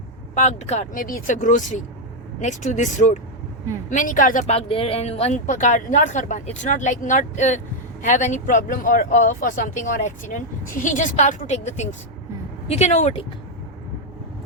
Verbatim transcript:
parked car. Maybe it's a grocery next to this road. Hmm. Many cars are parked there, and one car, not Kharban. It's not like not uh, have any problem or off or something or accident. He just parked to take the things. Hmm. You can overtake.